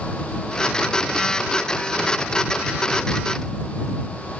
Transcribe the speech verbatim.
(no speech)